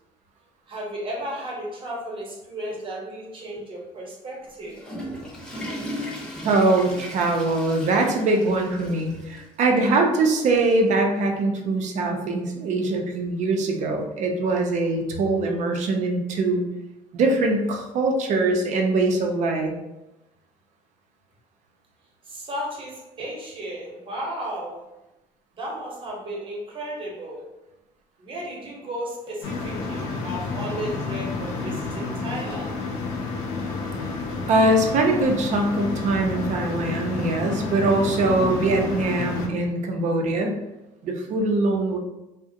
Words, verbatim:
Have you ever had a travel experience that really changed your perspective? Oh, travel. That's a big one for me. I'd have to say backpacking through Southeast Asia a few years ago. It was a total immersion into different cultures and ways of life. Southeast Asia. Wow, that must have been incredible. Where did you go specifically? I've always dreamed of visiting Thailand. I spent a good chunk of time in Thailand, yes, but also Vietnam and Cambodia. The food alone